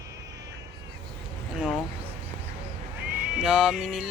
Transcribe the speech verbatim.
Ano? Dami nila.